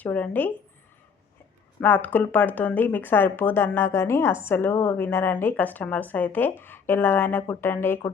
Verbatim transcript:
చూడండి అతుకులు పడుతుంది, మీకు సరిపోదు అన్నా కానీ అస్సలు వినరండి కస్టమర్స్ అయితే. ఎలాగైనా కుట్టండి